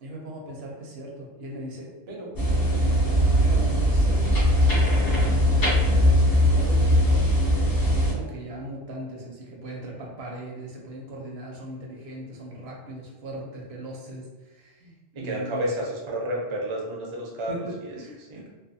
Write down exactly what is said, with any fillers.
Yo me pongo a pensar que es cierto. Y él me dice, pero... que ya mutantes en sí, que pueden trepar paredes, se pueden coordinar, son inteligentes, son rápidos, fuertes, veloces. Y que dan Y cabezazos para romper las lunas de los carros y eso, sí.